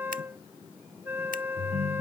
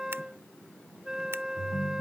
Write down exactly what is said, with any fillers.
(no speech)